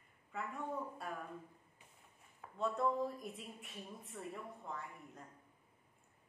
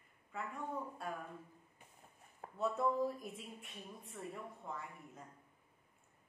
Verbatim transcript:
然后呃，我都已经停止用华语了，